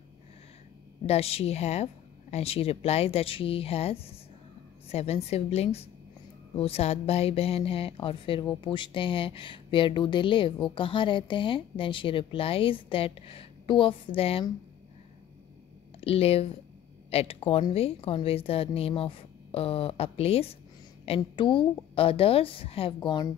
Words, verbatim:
does she have? And she replies that she has seven siblings. वो सात भाई बहन हैं. और फिर वो पूछते हैं where do they live? वो कहाँ रहते हैं? Then she replies that two of them live at Conway. Conway is the name of uh, a place, and two others have gone